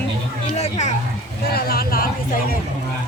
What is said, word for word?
นี่เลยค่ะแต่ละร้านร้านที่ใส่เลย